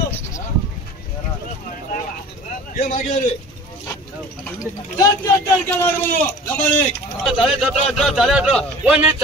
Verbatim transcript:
ये मागे रे चार चार कर मारो नंबर एक चाले चाले चाले वो नहीं